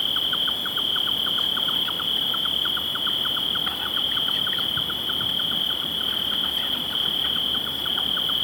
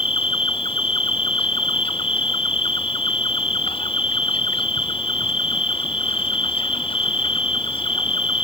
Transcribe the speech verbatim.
(no speech)